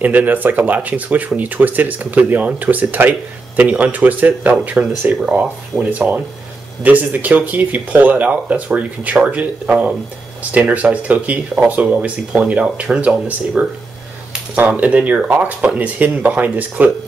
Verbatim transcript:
and then that's like a latching switch. When you twist it, it's completely on. Twist it tight, then you untwist it. That'll turn the saber off when it's on. This is the kill key. If you pull that out, that's where you can charge it. Um, standard size kill key. Also, obviously, pulling it out turns on the saber. Um, and then your aux button is hidden behind this clip.